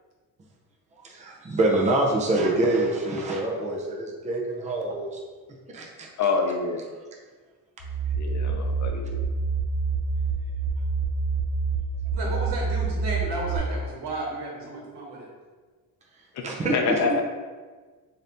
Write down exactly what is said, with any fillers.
Better announcer say the gauge shit. That boy said it's gaping holes. Oh, yeah. Yeah, motherfucker. Like, what was that dude's name? And I was like, that was wild. We had so much fun with it.